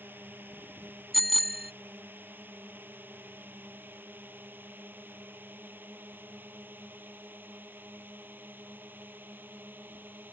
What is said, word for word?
(no speech)